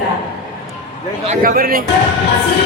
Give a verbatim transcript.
ખબર નહીં.